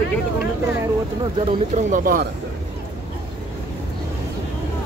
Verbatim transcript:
Kita komitmen naruh cina jauh nitra nggak bahar.